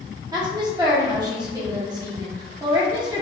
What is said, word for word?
Ask Miss Pearl how she's feeling this evening. Well, where can I start